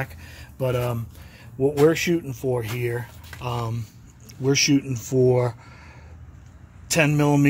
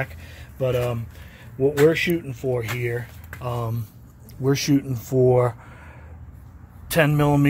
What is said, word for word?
But um, what we're shooting for here, um, we're shooting for ten millimeter.